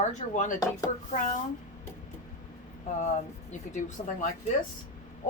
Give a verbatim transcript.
larger one, a deeper crown. Um, you could do something like this,